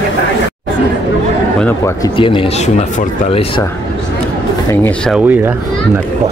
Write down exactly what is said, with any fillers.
Bueno, pues aquí tienes una fortaleza en esa huida, una cosa